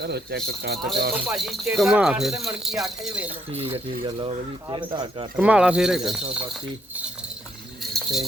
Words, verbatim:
ਕਰੋ ਚੈੱਕ ਕੱਟ ਕਮਾ ਫਿਰ ਮਣਕੀ ਅੱਖ ਜ ਵੇਖ ਲਓ ਠੀਕ ਹੈ ਠੀਕ ਹੈ ਲਓ ਜੀ ਚੇਤਾ ਕੱਟ ਕਮਾਲਾ ਫਿਰ ਇੱਕ ਬਾਕੀ